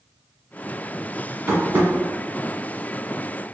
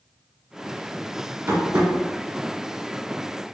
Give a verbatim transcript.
(no speech)